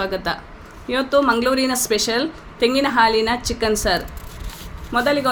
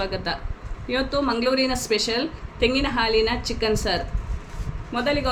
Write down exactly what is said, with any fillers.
ಸ್ವಾಗತ. ಇವತ್ತು ಮಂಗಳೂರಿನ ಸ್ಪೆಷಲ್ ತೆಂಗಿನ ಹಾಲಿನ ಚಿಕನ್ ಸರ್. ಮೊದಲಿಗೆ